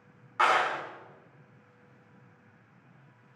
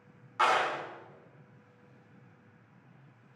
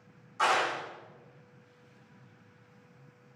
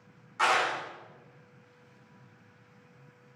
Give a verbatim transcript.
(no speech)